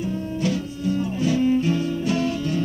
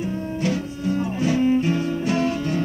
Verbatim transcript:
(no speech)